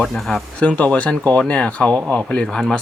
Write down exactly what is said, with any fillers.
นะครับซึ่งตัวเวอร์ชันโกลด์เนี่ยเขาออกผลิตภัณฑ์มา